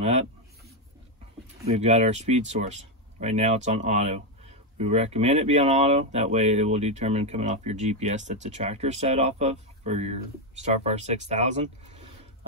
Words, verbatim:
All right, we've got our speed source. Right now it's on auto. We recommend it be on auto. That way it will determine coming off your G P S that the tractor set off of for your Starfire six thousand.